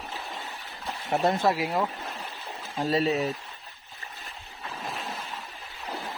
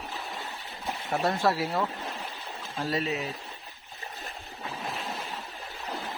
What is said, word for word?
Kadang saging oh. Ang liliit.